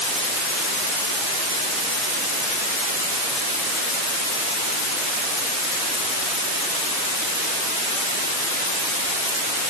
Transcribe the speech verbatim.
(no speech)